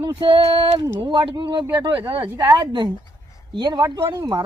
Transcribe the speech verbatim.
હું વાટ જોઈને બેઠો હજી આયા જ નહીં એને વાટ જોવાની મારે